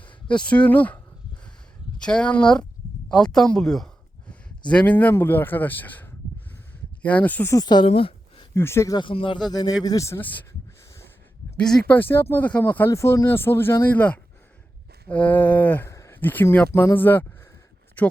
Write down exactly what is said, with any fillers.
Ve suyunu çayanlar alttan buluyor. Zeminden buluyor arkadaşlar. Yani susuz tarımı yüksek rakımlarda deneyebilirsiniz. Biz ilk başta yapmadık ama Kaliforniya solucanıyla e, dikim yapmanız da